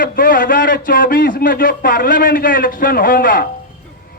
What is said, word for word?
दो हजार चौबीस में जो पार्लियामेंट का इलेक्शन होगा